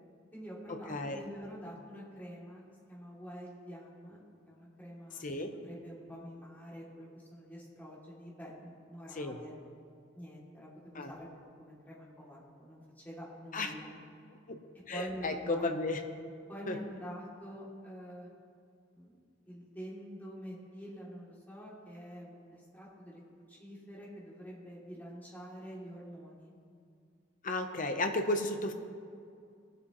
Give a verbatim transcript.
Quindi ho provato mi Okay. avevano dato una crema che si chiama Wild Yam, che è una crema che Sì. potrebbe un po' mimare quello che sono gli estrogeni, beh, n Sì. morale, niente, la potevo Ah. usare proprio come crema corpo, non faceva nulla. E poi mi hanno Ecco, va be dato poi mi hanno dato, uhm, mhmm, il Dendometil, non lo so, che è un estratto delle crucifere che dovrebbe bilanciare gli ormoni. Ah, okay, e anche questo sotto f